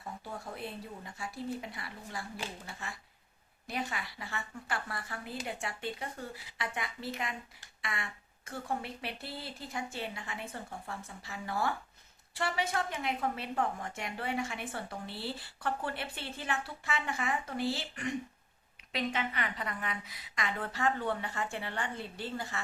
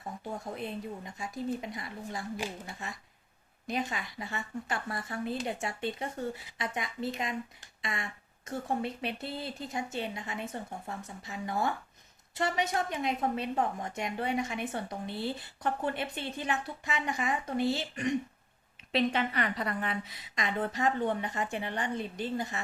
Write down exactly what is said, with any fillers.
ของตัวเขาเองอยู่นะคะที่มีปัญหาลุงลังอยู่นะคะเนี่ยค่ะนะคะกลับมาครั้งนี้เดี๋ยวจะติดก็คืออาจจะมีการอ่าคือคอมมิตเมนต์ที่ที่ชัดเจนนะคะในส่วนของความสัมพันธ์เนาะชอบไม่ชอบยังไงคอมเมนต์บอกหมอแจนด้วยนะคะในส่วนตรงนี้ขอบคุณ เอฟ ซี ที่รักทุกท่านนะคะตัวนี้ เป็นการอ่านพลังงานอ่าโดยภาพรวมนะคะ General Reading นะคะ